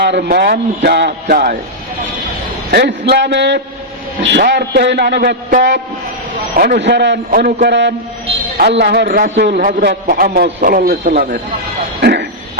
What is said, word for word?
আর মন যা চায়। ইসলামের শর্তহীন আনুগত্য, অনুসরণ, অনুকরণ আল্লাহর রাসূল হযরত মুহাম্মদ সাল্লাল্লাহু আলাইহি সাল্লামের।